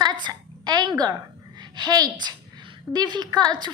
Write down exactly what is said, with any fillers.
such anger, hate, difficult to